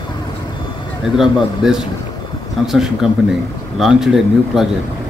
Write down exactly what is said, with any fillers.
Hyderabad-based construction company launched a new project